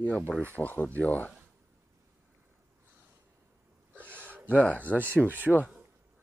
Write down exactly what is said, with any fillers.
И обрыв, походу, дела. Да, за сим все.